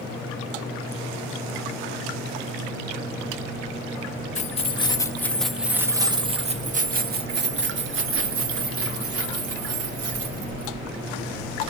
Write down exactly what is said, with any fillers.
(no speech)